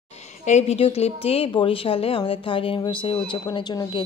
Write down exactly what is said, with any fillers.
এই ভিডিও ক্লিপটি বরিশালে আমাদের থার্ড অ্যানিভার্সারি উদযাপনের জন্য